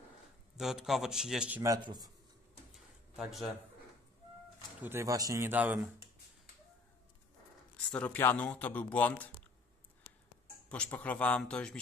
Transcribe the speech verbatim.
dodatkowo trzydzieści metrów. Także tutaj właśnie nie dałem steropianu, to był błąd. Poszpachlowałem to, już mi